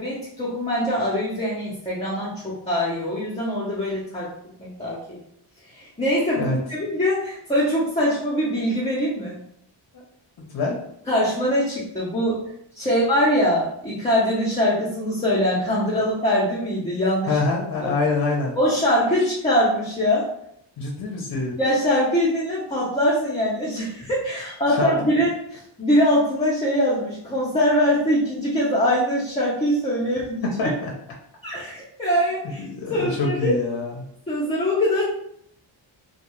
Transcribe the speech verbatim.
Ve TikTok'un bence arayüzü, yani, Instagram'dan çok daha iyi. O yüzden orada, böyle, takip etmek daha keyifli. Neyse, Evet. sana çok saçma bir bilgi vereyim mi? Lütfen. Karşıma ne çıktı? Bu şey var ya, Icardi'nin şarkısını söyleyen Kandıralı Ferdi miydi? He Yanlış he. A aynen, aynen. O şarkı çıkarmış ya. Ciddi misin? Ya, şarkıyı dinle patlarsın yani. Hatta Şa biri biri altına şey yazmış: "Konser verse ikinci kez aynı şarkıyı söyleyemeyecek." Yani Çok iyi sözleri ya. sözleri o kadar